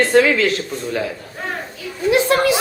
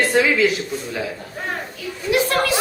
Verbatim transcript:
Самі більше дозволяють.